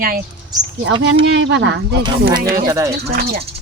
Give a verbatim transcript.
ใหญ่สิเอาแผ่นใหญ่ป่ะล่ะได้ถุงใหญ่ก็ได้